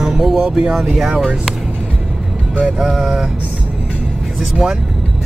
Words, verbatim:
Um, we're well beyond the hours, but uh, is this one?